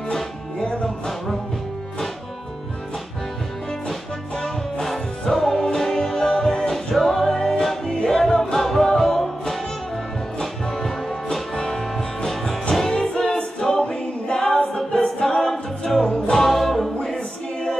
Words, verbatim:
in my room. It's only love and joy at the end of my road. Jesus told me now's the best time to throw water and whiskey.